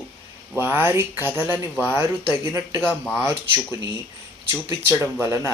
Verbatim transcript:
వారి కథలని వారు తగినట్టుగా మార్చుకుని చూపించడం వలన